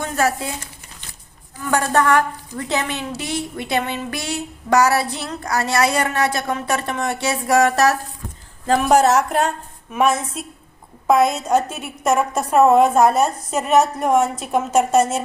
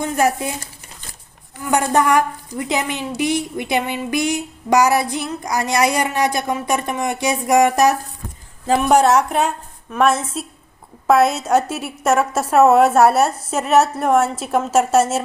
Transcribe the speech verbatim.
होऊन जाते. नंबर दहा विटॅमिन डी, विटॅमिन बी बारा, झिंक आणि आयर्नाच्या कमतरतेमुळे केस गळतात. नंबर अकरा मानसिक पाळीत अतिरिक्त रक्तस्राव झाल्यास शरीरात लोहांची कमतरता निर्माण